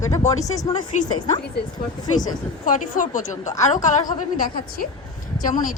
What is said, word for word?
তো এটা body size মনে হয় ফ্রি সাইজ না? ফ্রি সাইজ ফর্টি ফোর পর্যন্ত। আরও কালার হবে, আমি দেখাচ্ছি। যেমন